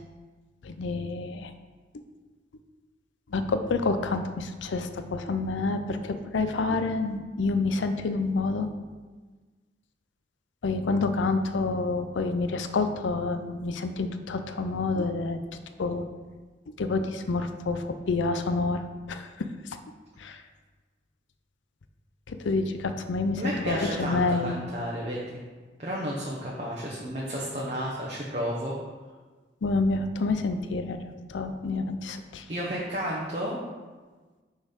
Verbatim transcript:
Quindi ecco, pure col canto mi succede questa cosa a me, perché vorrei fare, io mi sento in un modo, poi quando canto, poi mi riascolto, mi sento in tutt'altro modo ed è tipo, tipo di smorfofobia sonora. Che tu dici, cazzo, ma io mi A me sento piace invece tanto meglio. cantare, vedi? Però non sono capace, sono mezza stonata, ci provo. Voi non mi ha fatto mai sentire in realtà, quindi non ti so dire. Io che canto?